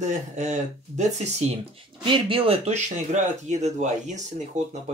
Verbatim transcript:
дэ цэ семь. Теперь белые точно играют е дэ два. Единственный ход на победу.